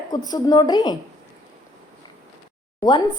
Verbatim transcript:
ಕುದಿಸೋದು ನೋಡ್ರಿ. ಒಂದು